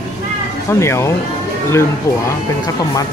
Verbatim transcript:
ข้าวเหนียวลืมผัวเป็นข้าวต้มมัด